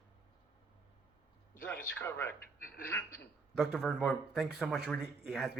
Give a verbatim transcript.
That is correct. Doctor Vermore, thanks so much. Really, it has been